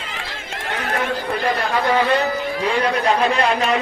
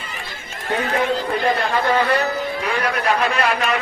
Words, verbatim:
সেটা দেখাতে হবে, নিয়ে যাবে দেখাবে, আর না হলে